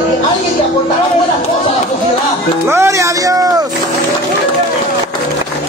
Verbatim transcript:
Alguien que aportará buenas cosas a la sociedad. ¡Gloria a Dios!